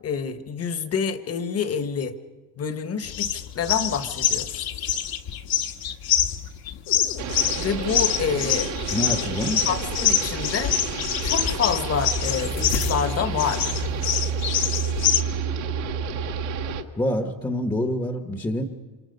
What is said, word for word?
eee, yüzde elli elli bölünmüş bir kitleden bahsediyoruz. Ve bu eee kapsül içinde çok fazla eee, uçlar da var. Var. Tamam, doğru var. Bir şey diyeyim.